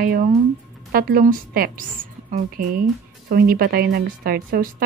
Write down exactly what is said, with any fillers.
Yung tatlong steps. Okay? So, hindi pa tayo nag-start. So, start